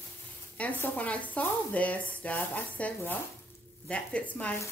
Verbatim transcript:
And so when I saw this stuff, I said, well, that fits my